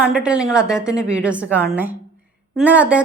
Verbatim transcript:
കണ്ടിട്ടില്ല നിങ്ങൾ അദ്ദേഹത്തിൻ്റെ വീഡിയോസ് കാണണേ. ഇന്നലെ അദ്ദേഹം